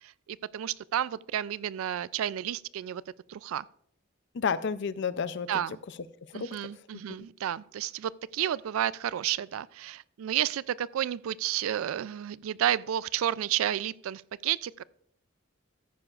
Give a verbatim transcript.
И потому что там вот прям именно чайные листики, а не вот эта труха. Да, там видно даже вот эти Да. кусочки фруктов. Мгм, Мгм. мгм. Да, то есть вот такие вот бывают хорошие, да. Но если это какой-нибудь, э, не дай бог, черный чай "Липтон" в пакетиках